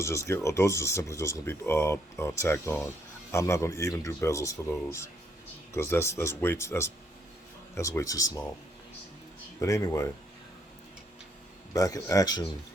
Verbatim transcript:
Just get, or those are just simply just going to be uh, uh, tacked on. I'm not going to even do bezels for those because that's that's way too, that's that's way too small. But anyway, back in action